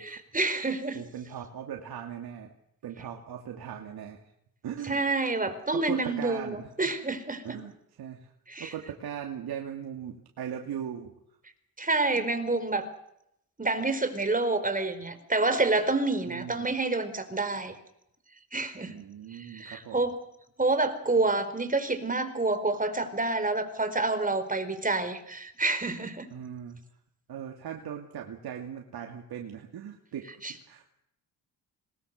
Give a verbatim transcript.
กูเป็น Talk of the Town แน่ๆเป็น Talk of the Town แน่ๆใช่แบบต้องเป็นแมงมุมใช่ปรากฏการณ์ยายแมงมุม I love you ใช่แมงมุมแบบดังที่สุดในโลกอะไรอย่างเงี้ยแต่ว่าเสร็จแล้วต้องหนีนะต้องไม่ให้โดนจับได้เพราะเพราะว่าแบบกลัวนี่ก็คิดมากกลัวกลัวเขาจับได้แล้วแบบเขาจะเอาเราไปวิจัยเออถ้าโดนจับวิจัยนี่มันตายทั้งเป็นนะติด